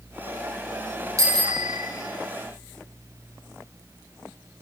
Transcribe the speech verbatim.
(no speech)